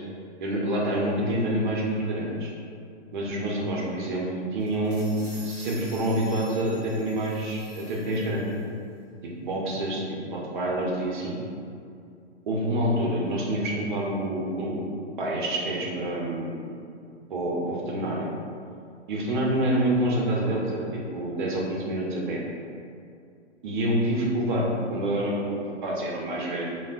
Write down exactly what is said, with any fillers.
Eu, nu- lá está, eu nunca tive animais muito grandes, mas os meus avós, por exemplo, tinham, sempre foram habituados a, a ter animais, a ter cães grandes, tipo boxers, tipo Rottweilers e assim. Houve uma altura que nós tínhamos que levar o, um, pá, estes cães para, hum, para o, para o veterinário. E o veterinário não era muito longe da casa deles, era tipo dez ou quinze minutos a pé. E eu tive que levar, como eu era o rapaz e era o mais velho.